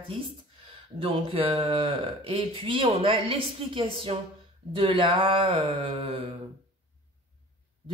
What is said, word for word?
artiste. Donc, euh, et puis on a l'explication de la... Euh,